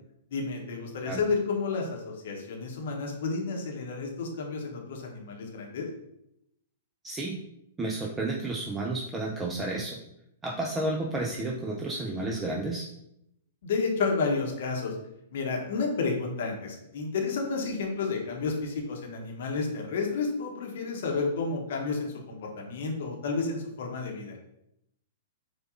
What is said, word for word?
Dime, ¿te gustaría Claro. saber cómo las asociaciones humanas pueden acelerar estos cambios en otros animales grandes? Sí, me sorprende que los humanos puedan causar eso. ¿Ha pasado algo parecido con otros animales grandes? De hecho, hay varios casos. Mira, una pregunta antes. ¿Te interesan más ejemplos de cambios físicos en animales terrestres o prefieres saber cómo cambios en su comportamiento o tal vez en su forma de vida?